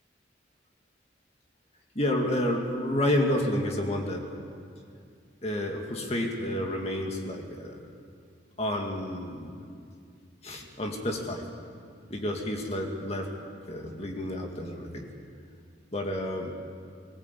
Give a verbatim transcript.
Yeah, uh, Ryan Gosling is the one that uh, whose fate uh, remains like uh, un unspecified because he's like left uh, bleeding out and everything. But um,